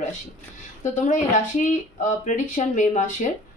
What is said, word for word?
রাশি। তো তোমরা এই রাশি প্রেডিকশন মে মাসের